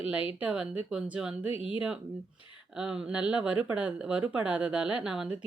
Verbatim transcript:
லைட்டா வந்து கொஞ்சம் வந்து ஈரம் அ நல்லா வறுபடாத வறுபடாததால நான் வந்து